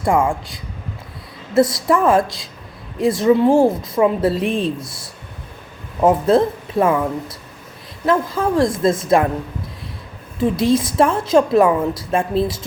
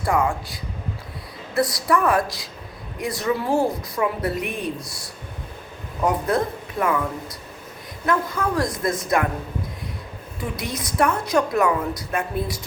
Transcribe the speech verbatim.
starch. The starch is removed from the leaves of the plant. Now, how is this done? To destarch a plant, that means to